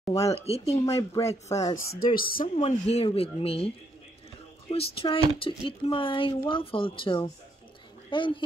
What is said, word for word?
While eating my breakfast, there's someone here with me who's trying to eat my waffle too. And